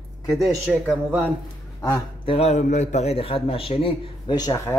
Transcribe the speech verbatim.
כדי שכמובן הטרריום לא ייפרד אחד מהשני ושהחיה